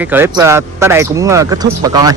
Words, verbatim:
Cái clip tới đây cũng kết thúc bà con ơi.